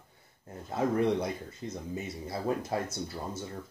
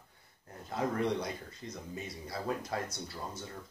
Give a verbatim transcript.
And I really like her. She's amazing. I went and tied some drums at her